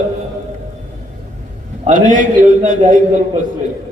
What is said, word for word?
अनेक योजना जाहीर करून बसले.